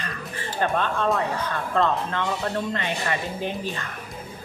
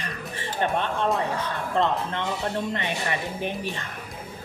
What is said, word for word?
แต่ว่าอร่อยค่ะกรอบนอกแล้วก็นุ่มในค่ะเด้งๆดีค่ะ